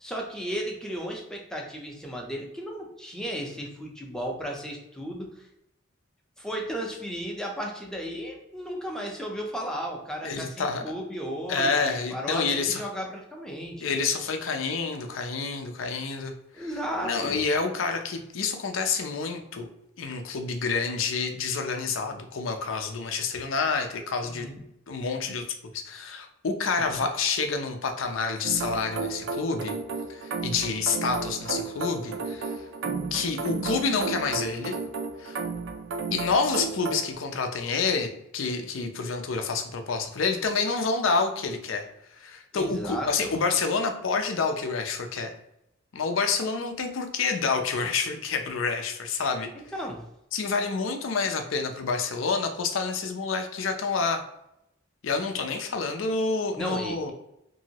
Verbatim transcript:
Só que ele criou uma expectativa em cima dele que não tinha esse futebol para ser tudo. Foi transferido e a partir daí nunca mais se ouviu falar. O cara ele já tá... se clubeou, é, parou então, de ele jogar só... praticamente. Ele só foi caindo, caindo, caindo. Exato. Não, e é o cara que... Isso acontece muito em um clube grande desorganizado, como é o caso do Manchester United, o caso de um monte de outros clubes. O cara va- chega num patamar de salário nesse clube e de status nesse clube que o clube não quer mais ele e novos clubes que contratem ele, que, que porventura façam proposta por ele, também não vão dar o que ele quer. Então, o, assim, o Barcelona pode dar o que o Rashford quer, mas o Barcelona não tem por que dar o que o Rashford quer pro Rashford, sabe? Então, sim, vale muito mais a pena pro Barcelona apostar nesses moleques que já estão lá. E eu não tô nem falando no... Não, no...